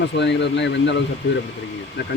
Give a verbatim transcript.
சோதனைகள் எல்லாம் எந்த அளவு தீவிரப்படுத்துறீங்க?